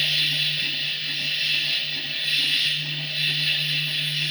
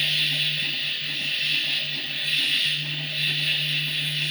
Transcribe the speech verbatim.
(no speech)